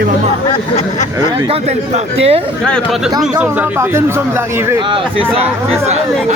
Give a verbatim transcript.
Maman. Quand elle partait, quand, quand on va partir, nous sommes arrivés. Ah, c'est ça, c'est ça.